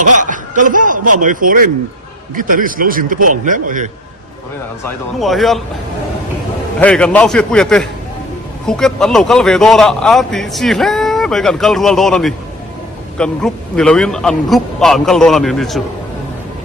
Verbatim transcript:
kalva ma mai foreign guitarist lo sin te pong hle ma he foreign kan sai do no hian hei kan mau fiat pu yate Phuket an lo kal ve do ra a ti chi hle mai kan kal rual do na ni kan group ni loin an group an kal do na ni ni chu